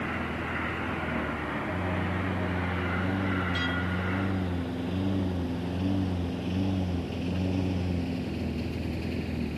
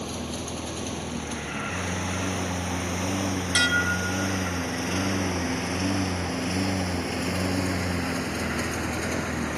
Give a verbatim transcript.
(no speech)